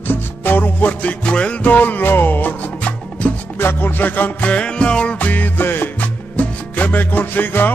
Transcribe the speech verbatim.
por un fuerte y cruel dolor. Me aconsejan que la olvide, que me consiga